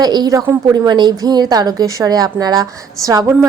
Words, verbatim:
এই রকম পরিমাণে ভিড় তারকেশ্বরে আপনারা শ্রাবণ